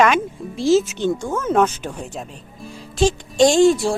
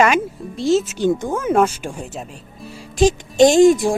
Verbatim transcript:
টান বীজ কিন্তু নষ্ট হয়ে যাবে। ঠিক এই জন্য